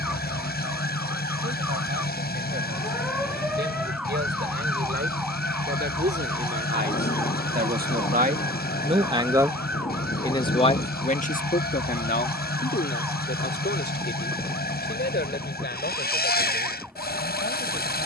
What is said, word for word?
For that reason, in her eyes, there was no pride, no anger in his wife when she spoke to him now. Fickleness that astonished Kitty. She laid her little hand over to the window